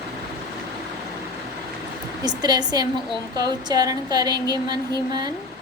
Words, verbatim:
इस तरह से हम ओम का उच्चारण करेंगे मन ही मन।